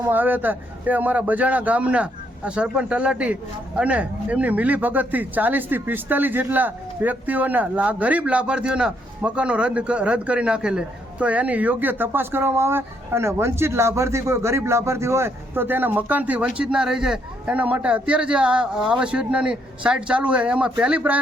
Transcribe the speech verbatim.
આવ્યા હતા એ અમારા બજાણા ગામના આ સરપંચ તલાટી અને એમની મિલી ભગતથી ચાલીસથી પિસ્તાલીસ જેટલા વ્યક્તિઓના ગરીબ લાભાર્થીઓના મકાનો રદ રદ કરી નાખેલે, તો એની યોગ્ય તપાસ કરવામાં આવે અને વંચિત લાભાર્થી કોઈ ગરીબ લાભાર્થી હોય તો તેના મકાનથી વંચિત ના રહી જાય એના માટે અત્યારે જે આ આવાસ યોજનાની સાઇટ ચાલુ છે એમાં પહેલી પ્રાયોરિટી